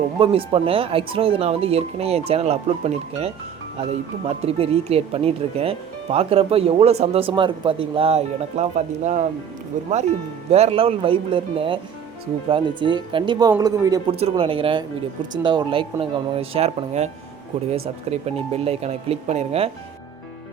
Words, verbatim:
ரொம்ப மிஸ் பண்ணேன். ஆக்சுவலாக இது நான் வந்து ஏற்கனவே என் சேனலில் அப்லோட் பண்ணியிருக்கேன். அதை இப்போ மற்ற திருப்பி ரீக்ரியேட் பண்ணிகிட்ருக்கேன். பார்க்குறப்ப எவ்வளோ சந்தோஷமாக இருக்குது பார்த்தீங்களா. எனக்கெலாம் பார்த்தீங்கன்னா ஒரு மாதிரி வேறு லெவல் வைப்பில் இருந்தேன். சூப்பராக இருந்துச்சு. கண்டிப்பாக உங்களுக்கு வீடியோ பிடிச்சிருக்குன்னு நினைக்கிறேன். வீடியோ பிடிச்சிருந்தா ஒரு லைக் பண்ணுங்கள், ஷேர் பண்ணுங்கள், கூடவே சப்ஸ்கிரைப் பண்ணி பெல் ஐக்கானை கிளிக் பண்ணிடுங்க.